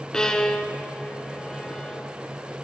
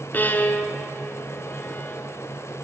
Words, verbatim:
(no speech)